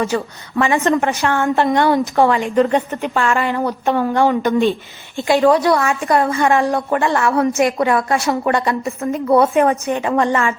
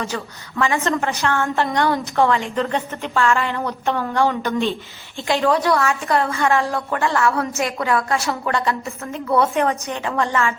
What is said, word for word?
రోజు మనసును ప్రశాంతంగా ఉంచుకోవాలి. దుర్గస్తుతి పారాయణం ఉత్తమంగా ఉంటుంది. ఇక ఈరోజు ఆర్థిక వ్యవహారాల్లో కూడా లాభం చేకూరే అవకాశం కూడా కనిపిస్తుంది. గోసేవ చేయటం వల్ల